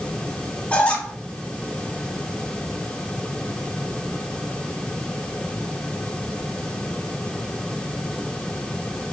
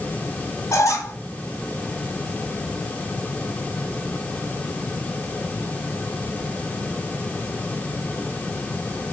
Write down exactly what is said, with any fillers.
(no speech)